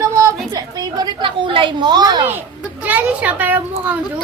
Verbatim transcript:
Favorite na kulay mo. Mami, jelly siya pero mukhang juice.